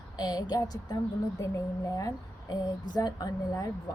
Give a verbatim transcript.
Ee, gerçekten bunu deneyimleyen e, güzel anneler var.